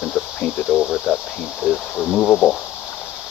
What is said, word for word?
and just paint it over. That paint is removable.